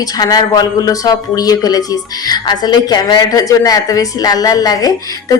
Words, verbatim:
ছানার বলগুলো সব পুড়িয়ে ফেলেছিস। আসলে ক্যামেরাটার জন্য এত বেশি লাল লাল লাগে। তো